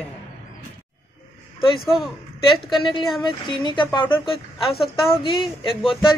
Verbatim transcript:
तो इसको टेस्ट करने के लिए हमें चीनी का पाउडर की आवश्यकता होगी, एक बोतल